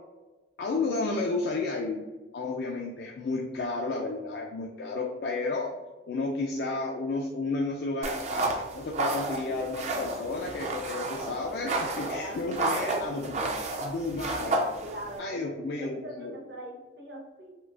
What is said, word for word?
a un lugar donde me gustaría ir. Obviamente es muy caro, la verdad, es muy caro, pero uno quizá, uno, uno en esos lugares no se puede conseguir a una persona que, que tú sabes, me gustaría ir a Dubái. Ay, Dios mío.